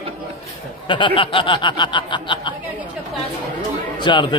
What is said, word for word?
चार दिन